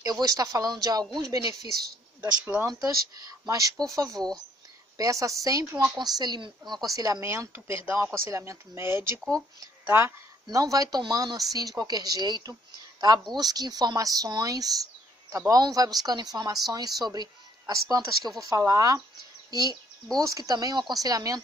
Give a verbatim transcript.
eu vou estar falando de alguns benefícios das plantas, mas por favor, peça sempre um, aconselho, um aconselhamento, perdão, um aconselhamento médico, tá? Não vai tomando assim de qualquer jeito, tá? Busque informações, tá bom? Vai buscando informações sobre as plantas que eu vou falar e busque também um aconselhamento